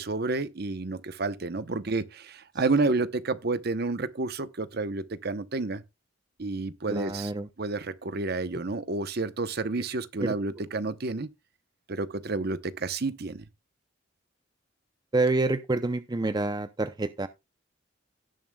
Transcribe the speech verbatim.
sobre y no que falte, ¿no? Porque alguna biblioteca puede tener un recurso que otra biblioteca no tenga y puedes Claro, puedes recurrir a ello, ¿no? O ciertos servicios que una cierto. biblioteca no tiene, pero que otra biblioteca sí tiene. Todavía recuerdo mi primera tarjeta.